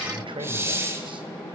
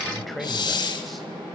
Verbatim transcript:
and train them better.